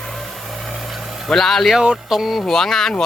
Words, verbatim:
เวลาเลี้ยวตรงหัวงานหัว